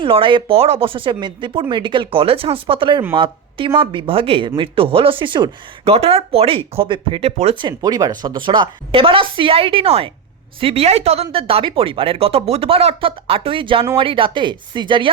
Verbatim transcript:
লড়াইয়ের পর অবশেষে মেদিনীপুর মেডিকেল কলেজ হাসপাতালের মাতৃমা বিভাগে মৃত্যু হলো শিশুর। ঘটনার পরেই ক্ষোভে ফেটে পড়েছেন পরিবারের সদস্যরা। এবার আর সিআইডি নয়, সিবিআই তদন্তের দাবি পরিবারের। গত বুধবার অর্থাৎ আটই জানুয়ারি রাতে সিজারিয়ান